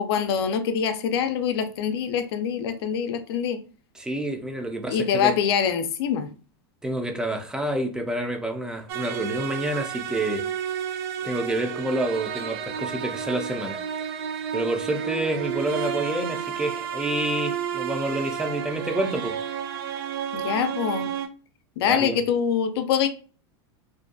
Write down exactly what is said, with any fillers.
cuando no quería hacer algo y lo extendí, lo extendí, lo extendí, lo extendí. Sí, mira, lo que pasa Y es te que va a te- pillar encima. tengo que trabajar y prepararme para una, una reunión mañana, así que tengo que ver cómo lo hago. Tengo hartas cositas que hacer la semana. Pero por suerte mi polola me apoya bien, así que ahí nos vamos organizando y también te cuento, pues. Ya, pues. Ya, Dale, pues. que tú, tú podés.